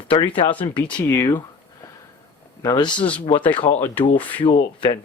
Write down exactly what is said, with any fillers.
thirty thousand B T U. Now this is what they call a dual fuel vent